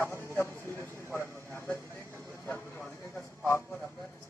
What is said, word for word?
আমাদের তেমন সিরিয়াসলি করেন না। আমরা অনেকের কাছে পাওয়ার পর আমরা